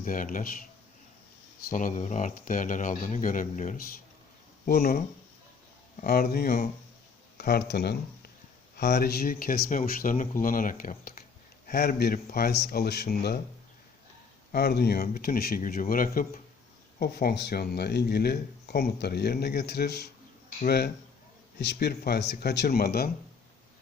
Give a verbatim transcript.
değerler, sola doğru artı değerler aldığını görebiliyoruz. Bunu Arduino kartının harici kesme uçlarını kullanarak yaptık. Her bir pulse alışında Arduino bütün işi gücü bırakıp o fonksiyonla ilgili komutları yerine getirir ve hiçbir pulse'i kaçırmadan